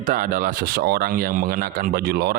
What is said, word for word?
Kita adalah seseorang yang mengenakan baju loreng